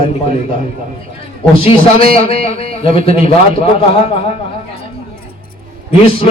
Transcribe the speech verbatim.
निकलेगा। उसी समय जब इतनी बात को कहा,